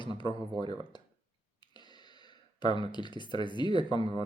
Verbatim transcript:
можна проговорювати певну кількість разів, як вам